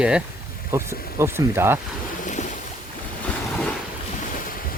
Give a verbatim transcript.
예, 없, 없습니다.